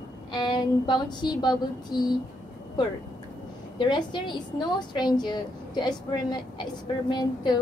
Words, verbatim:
and Bouncy Bubble Tea Perk. The restaurant is no stranger to experiment experimental